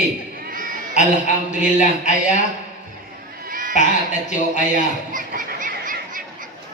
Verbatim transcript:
Alhamdulillah ayah tak ada cowok ayah